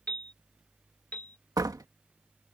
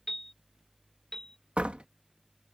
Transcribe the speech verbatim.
(no speech)